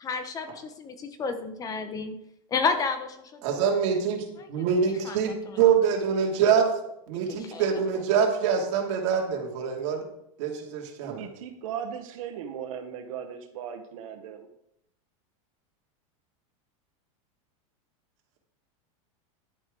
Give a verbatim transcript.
هر شب نشستیم میتیک بازی می‌کردیم. انقدر دعواشون شد. اصلا میتیک میتیک رو بدون جف میتیک بدون جف که اصلا به درد نمیخوره. انگار یه چیزش کمه. میتیک گادش خیلی مهمه، گادش باگ نده.